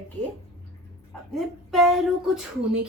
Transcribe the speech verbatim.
के अपने पैरों को छूने